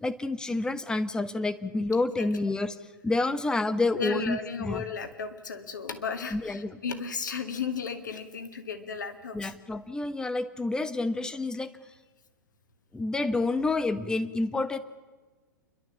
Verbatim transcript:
Like in children's hands also, like below ten Exactly. years, they also have their They're own learning phone. about laptops also, but Yeah, yeah. we were struggling like anything to get the laptops. Laptop. Yeah, yeah. Like today's generation is like they don't know a- in important